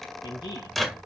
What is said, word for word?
Indeed